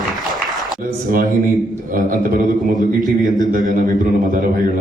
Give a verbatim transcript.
ವಾಹಿನಿ ಅಂತ ಬರೋದಕ್ಕೂ ಮೊದಲು ಈ ಟಿವಿ ಅಂತಿದ್ದಾಗ ನಾವಿಬ್ರು ನಮ್ಮ ಧಾರಾವಾಹಿಗಳನ್ನ